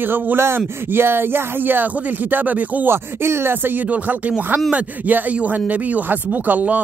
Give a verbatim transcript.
غلام يا يحيى خذ الكتاب بقوة إلا سيد الخلق محمد يا أيها النبي حسبك الله.